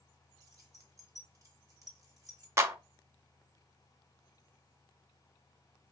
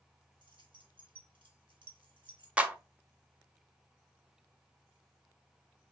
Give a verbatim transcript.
(no speech)